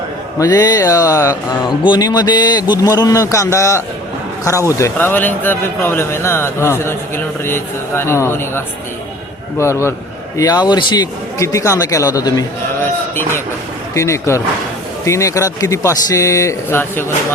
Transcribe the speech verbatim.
म्हणजे गोणीमध्ये गुदमरून कांदा खराब होतोय. ट्रॅव्हलिंगचा बी प्रॉब्लेम आहे ना, दोनशे दोनशे किलोमीटर यायचं आणि गोणी असते. बर बर. यावर्षी किती कांदा केला होता तुम्ही? तीन एकर. तीन एकर तीन एकरात किती? पाचशे